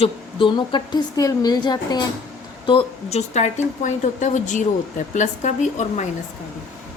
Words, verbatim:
जब दोनों इकट्ठे स्केल मिल जाते हैं तो जो स्टार्टिंग पॉइंट होता है वो जीरो होता है, प्लस का भी और माइनस का भी।